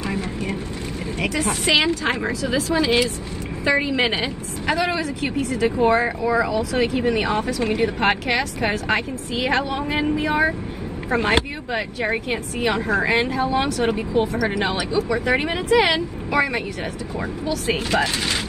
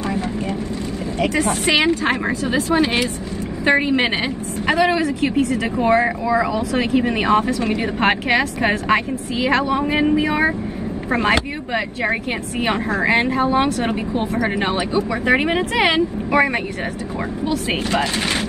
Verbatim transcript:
Timer, yeah. It's a sand timer, so this one is thirty minutes. I thought it was a cute piece of decor, or also to keep in the office when we do the podcast, because I can see how long in we are from my view, but Jerry can't see on her end how long, so it'll be cool for her to know, like, oop, we're thirty minutes in. Or I might use it as decor. We'll see, but